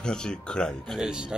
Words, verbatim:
同じくらい。